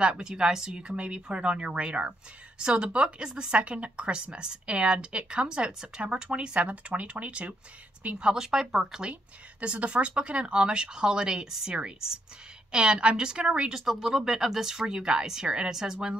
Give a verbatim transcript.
that with you guys so you can maybe put it on your radar. So the book is The Second Christmas, and it comes out September twenty-seventh, twenty twenty-two. It's being published by Berkley. This is the first book in an Amish holiday series. And I'm just going to read just a little bit of this for you guys here. And it says, when